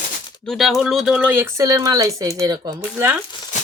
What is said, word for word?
দুটা হলুদ হলো এক্সেলের মাল আইছে যেরকম বুঝলা।